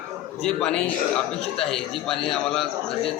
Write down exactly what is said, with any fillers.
जे पाणी अपेक्षित आहे, जी पाणी आम्हाला गरजेचं